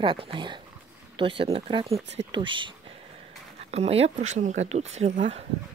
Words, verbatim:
однократная, то есть однократно цветущий. А моя в прошлом году цвела